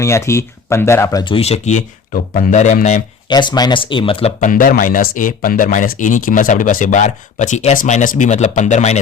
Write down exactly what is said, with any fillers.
અહીંયાથી પંદર આપણે જોઈ શકીએ તો પંદર એમના એમ એસ માઇનસ એ મતલબ પંદર માઇનસ એ પંદર માઇનસ એની કિંમત આપણી પાસે બાર પછી એસ માઇનસ બી મતલબ પંદર માઇનસ